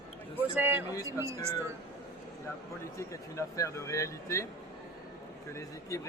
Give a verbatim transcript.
Vous êtes optimiste parce que la politique est une affaire de réalité, que les équipes